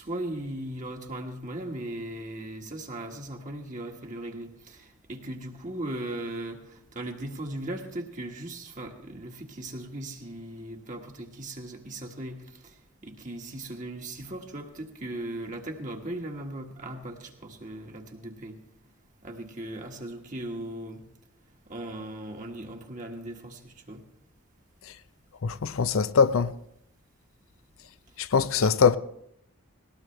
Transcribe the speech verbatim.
soit il aurait trouvé un autre moyen, mais ça, ça, ça c'est un problème qu'il aurait fallu régler. Et que du coup, euh, dans les défenses du village, peut-être que juste le fait qu'il y ait Sasuke, si, peu importe avec qui il s'entraînait, et qu'il soit devenu si fort, tu vois, peut-être que l'attaque n'aurait pas eu le même impact, je pense, euh, l'attaque de Pain. Avec euh, un Sasuke au, en, en, en première ligne défensive, tu vois. Franchement, je pense que ça se tape, hein. Je pense que ça se tape.